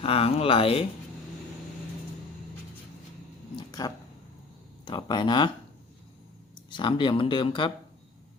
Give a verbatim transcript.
หางไหลนะครับต่อไปนะสามเหลี่ยมเหมือนเดิมครับ